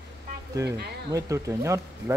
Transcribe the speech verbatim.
từ mới tôi trở nhót